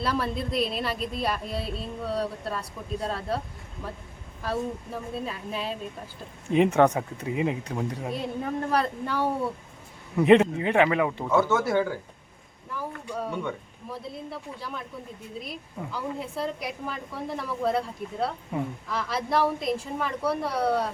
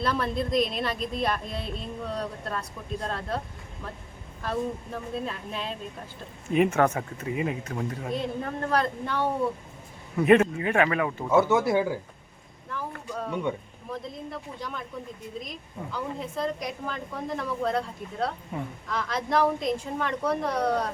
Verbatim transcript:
ಎಲ್ಲ ಮಂದಿರದು ಏನೇನಾಗಿದೆ ಹೆಂಗೆ ತ್ರಾಸ ಕೊಟ್ಟಿದ್ದಾರೆ ಅದು ಮತ್ತು ಅವು ನಮಗೆ ನ್ಯಾಯ ಬೇಕಷ್ಟು. ಏನು ತ್ರಾಸ ಆಗ್ತೈತೆ ರೀ? ಏನಾಗಿತ್ತು ಮಂದಿರದಾಗ? ಏನು ನಮ್ದು ನಾವು ಹೇಳ್ರಿ ನೀವು ಹೇಳ್ರಿ ಆಮೇಲೆ ಅವ್ರು ಅವ್ರು ತಗೋತಿ ಹೇಳ್ರಿ. ನಾವು ಮೊದಲಿಂದ ಪೂಜಾ ಮಾಡ್ಕೊಂಡಿದ್ದಿದ್ರಿ. ಅವ್ನ ಹೆಸರು ಕೆಟ್ಟ ಮಾಡ್ಕೊಂಡು ನಮಗೆ ಹೊರಗೆ ಹಾಕಿದ್ರು. ಅದನ್ನ ಅವ್ನು ಟೆನ್ಷನ್ ಮಾಡ್ಕೊಂಡು